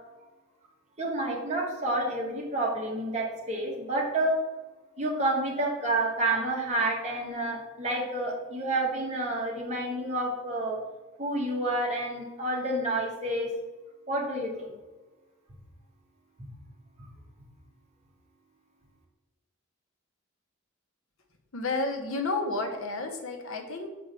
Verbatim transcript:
You might not solve every problem in that space, but uh, you come with a ca- calmer heart, and uh, like uh, you have been uh, reminding of uh, who you are and all the noises. What do you think? Well, you know what else? Like, I think